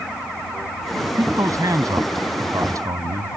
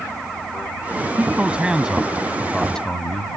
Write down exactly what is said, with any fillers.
Keep those hands up, the dog told me.